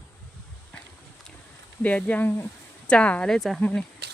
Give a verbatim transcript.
แดดยังจ้าเลยจ้ะมื้อนี้